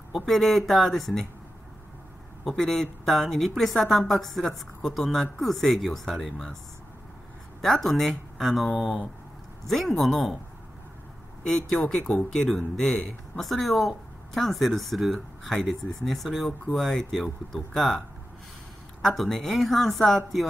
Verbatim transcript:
オペレーターですね。オペレーターにリプレッサータンパク質がつくことなく制御されます。で、あとね、あのー、前後の影響を結構受けるんで、まあ、それをキャンセルする配列ですね。それを加えておくとか、あとね、エンハンサーって言われ